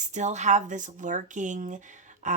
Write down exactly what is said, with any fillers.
still have this lurking